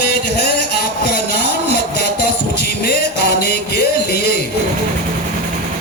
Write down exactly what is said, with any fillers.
है आपका नाम मतदाता सूची में आने के लिए।